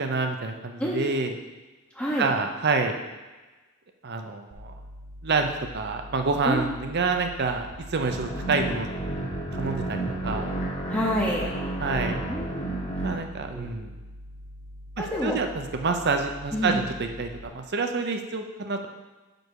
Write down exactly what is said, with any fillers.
かなみたいな感じうん。で、はい。が、はい。あの、ランチとか、ま、ご飯うん。がなんか、いつもよりちょっと高いものとか頼んでたりとか。はい。はい。まあ、なんか、うん。ま、あ、で必要じゃなかったんもすけど、マッサージマッサージにちょっうん。と行ったりとか、ま、それはそれで必要かなと